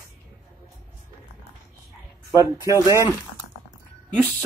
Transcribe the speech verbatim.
But until then, you